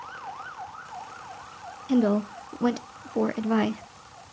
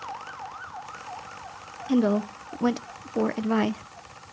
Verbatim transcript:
Kendall went for advice.